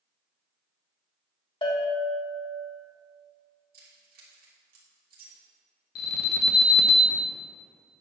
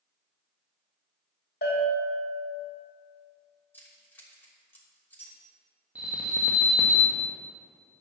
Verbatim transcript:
(no speech)